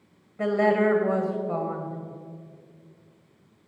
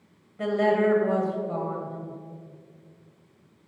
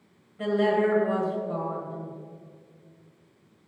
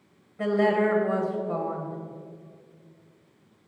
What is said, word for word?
The letter was gone.